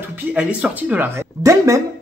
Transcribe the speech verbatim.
toupie, elle est sortie de l'arène d'elle-même.